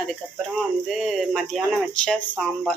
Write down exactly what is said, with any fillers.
அதுக்கப்புறம் வந்து மத்தியானம் வச்ச சாம்பார்.